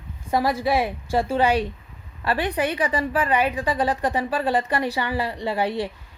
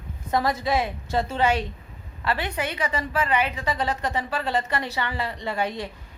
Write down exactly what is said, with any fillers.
समझ गए? चतुराई। अभी सही कथन पर राइट तथा गलत कथन पर गलत का निशान लगाइए।